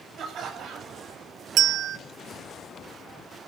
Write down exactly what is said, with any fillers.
(no speech)